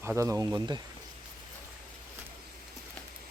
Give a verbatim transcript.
받아 넣은 건데